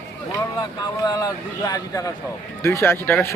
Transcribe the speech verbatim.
দুইশো আশি টাকা সব। দুইশো আশি টাকা